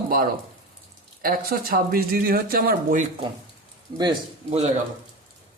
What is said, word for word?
বারো, একশো ছাব্বিশ ডিগ্রি হচ্ছে আমার বহিঃকোণ। বেশ, বোঝা গেল।